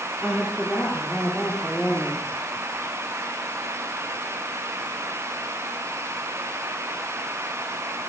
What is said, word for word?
I had forgotten how about Wyoming.